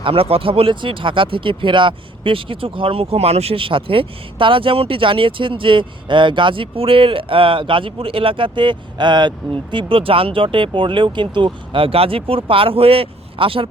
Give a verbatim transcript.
আমরা কথা বলেছি ঢাকা থেকে ফেরা বেশ কিছু ঘরমুখ মানুষের সাথে। তারা যেমনটি জানিয়েছেন যে গাজীপুরের গাজীপুর এলাকাতে তীব্র যানজটে পড়লেও কিন্তু গাজীপুর পার হয়ে আসার